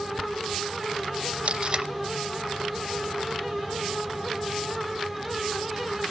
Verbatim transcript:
(no speech)